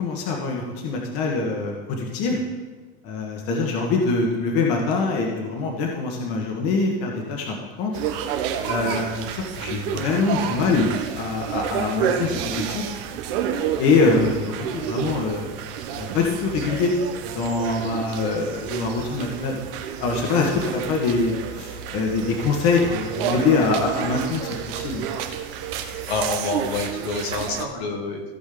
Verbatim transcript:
commencer à avoir une routine matinale, heu, productive. Heu, c'est-à-dire j'ai envie de de me lever le matin et de vraiment bien commencer ma journée, faire des tâches importantes. Heu, ça, j'ai vraiment du mal à à à mettre ça en pratique et heu, je me retrouve vraiment, heu, pas du tout régulier dans ma, heu, dans ma routine matinale. Alors je sais pas, est-ce que tu aurais pas des, heu, des des conseils pour m'aider à à maintenir cette routine? Alors on va on va on va essayer simple, heu